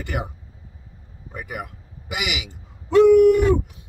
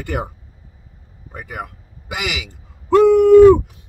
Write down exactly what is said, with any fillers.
Right there. Right there. Bang. Woo!